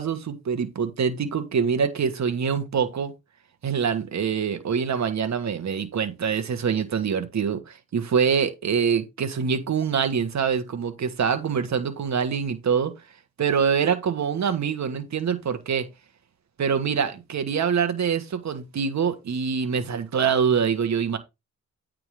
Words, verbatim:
Caso súper hipotético que mira que soñé un poco en la, eh, hoy en la mañana me, me di cuenta de ese sueño tan divertido y fue eh, que soñé con un alien, ¿sabes? Como que estaba conversando con alguien y todo, pero era como un amigo, no entiendo el por qué. Pero mira, quería hablar de esto contigo y me saltó la duda, digo yo,